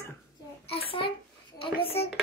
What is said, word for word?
Essen, Anderson,